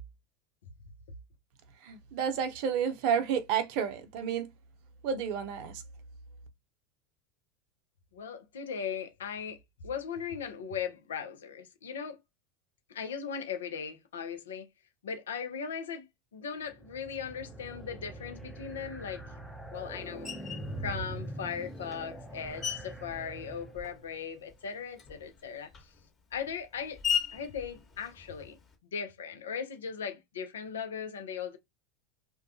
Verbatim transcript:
That's actually very accurate. I mean, what do you want to ask? Well, today I was wondering on web browsers. You know, I use one every day, obviously, but I realize I do not really understand the difference between them. Like, well, I know Chrome, Firefox, Edge, Safari, Opera, Brave, et cetera, et cetera, et cetera. Are there are, are they actually different, or is it just like different logos and they all